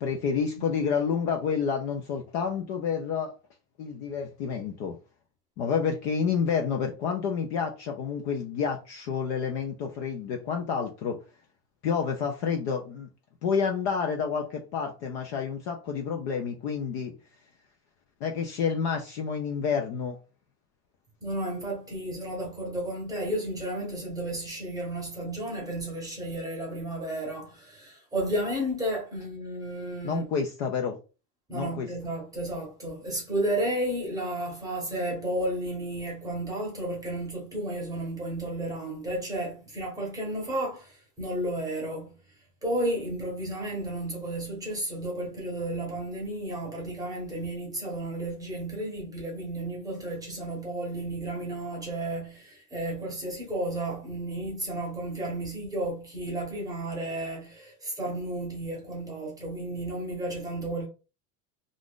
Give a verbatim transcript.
preferisco di gran lunga quella non soltanto per il divertimento, ma poi perché in inverno, per quanto mi piaccia comunque il ghiaccio, l'elemento freddo e quant'altro, piove, fa freddo, puoi andare da qualche parte, ma c'hai un sacco di problemi, quindi non è che sia il massimo in inverno. No, no, infatti sono d'accordo con te. Io sinceramente se dovessi scegliere una stagione penso che sceglierei la primavera. Ovviamente, mm, Non questa però, no, non no, questa. esatto, esatto. Escluderei la fase pollini e quant'altro perché non so tu, ma io sono un po' intollerante. Cioè, fino a qualche anno fa non lo ero. Poi improvvisamente, non so cosa è successo, dopo il periodo della pandemia, praticamente mi è iniziata un'allergia incredibile, quindi ogni volta che ci sono pollini, graminacee, eh, qualsiasi cosa, mi iniziano a gonfiarmi gli occhi, lacrimare, starnuti e quant'altro, quindi non mi piace tanto quel